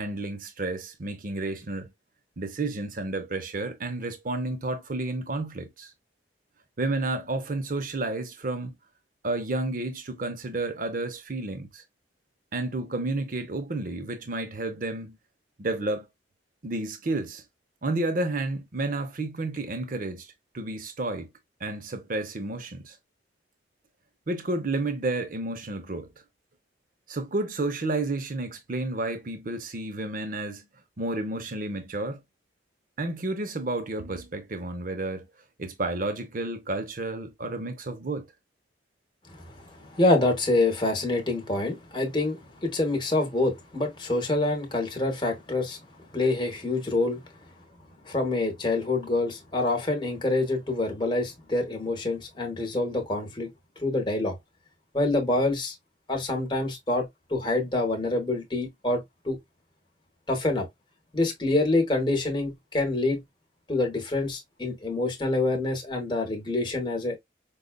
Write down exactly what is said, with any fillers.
handling stress, making rational decisions under pressure, and responding thoughtfully in conflicts. Women are often socialized from a young age to consider others' feelings and to communicate openly, which might help them develop these skills. On the other hand, men are frequently encouraged to be stoic and suppress emotions, which could limit their emotional growth. So, could socialization explain why people see women as more emotionally mature? I'm curious about your perspective on whether it's biological, cultural, or a mix of both. Yeah, that's a fascinating point. I think it's a mix of both, but social and cultural factors play a huge role. From a childhood, girls are often encouraged to verbalize their emotions and resolve the conflict through the dialogue, while the boys are sometimes taught to hide the vulnerability or to toughen up. This clearly conditioning can lead to the difference in emotional awareness and the regulation as a